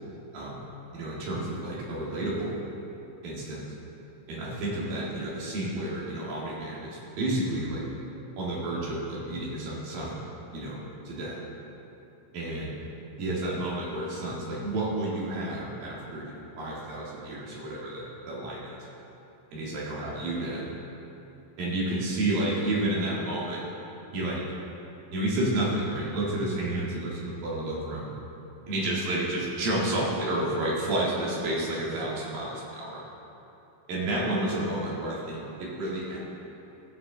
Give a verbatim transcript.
um, you know, in terms of like a relatable instance. And I think of that, you know, the scene where, you know, Omni-Man is basically like on the verge of like meeting his own son, you know, to death. And he has that moment where his son's like, "What will you have after, you know, five thousand years?" or whatever that, that line is. And he's like, "I'll have you, Dad." And you can see, like, even in that moment, he like, you know, he says nothing, right? He looks at his hands, he looks at the blood all over him, and he just like just jumps off the earth, right? Flies into space like a thousand miles an hour. And that one was a moment where I think it really